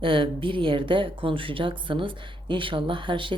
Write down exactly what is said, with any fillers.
bir yerde konuşacaksınız. İnşallah her şey